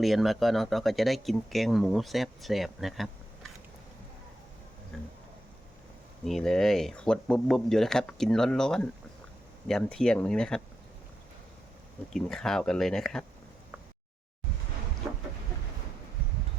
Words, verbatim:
เรียนมาก็น้องต๊อกก็จะได้กินแกงหมูแซ่บๆนะครับนี่เลยขวดบุบๆอยู่นะครับกินร้อนๆยามเที่ยงนี่นะครับมากินข้าวกันเลยนะครับ